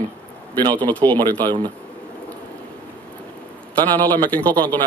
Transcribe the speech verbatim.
vinoutunut huumorintajunne. Tänään olemmekin kokoontuneet